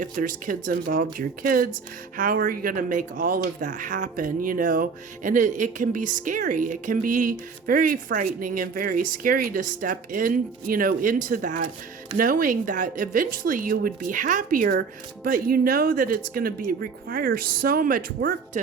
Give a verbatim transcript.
If there's kids involved, your kids, how are you going to make all of that happen, you know? And it, it can be scary. It can be very frightening and very scary to step in, you know, into that, knowing that eventually you would be happier, but you know that it's going to be require so much work to